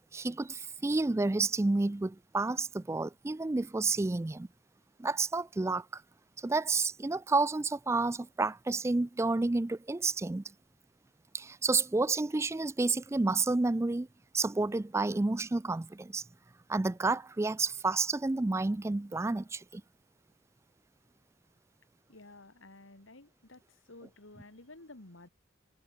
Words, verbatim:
He could feel where his teammate would pass the ball even before seeing him. That's not luck. So that's, you know, thousands of hours of practicing turning into instinct. So, sports intuition is basically muscle memory supported by emotional confidence. And the gut reacts faster than the mind can plan, actually. Yeah, and I that's so true. And even the